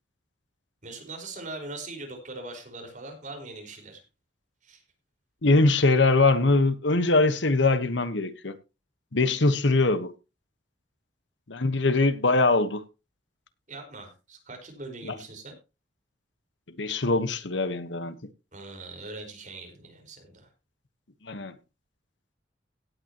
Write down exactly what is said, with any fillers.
Mesut nasılsın abi? Nasıl gidiyor doktora başvuruları falan? Var mı yeni bir şeyler? Yeni bir şeyler var mı? Önce ALES'e bir daha girmem gerekiyor. Beş yıl sürüyor bu. Ben gireli bayağı oldu. Yapma. Kaç yıl önce girmiştin sen? Beş yıl olmuştur ya benim garanti. Ha, öğrenciyken girdin yani sen daha. Aynen.